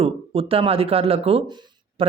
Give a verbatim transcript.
ఉత్తమ అధికారులకు